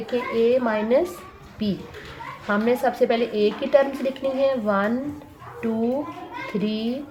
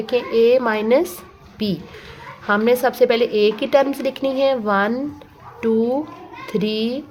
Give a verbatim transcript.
देखें ए minus B, हमने सबसे पहले ए की टर्म्स लिखनी है, वन टू थ्री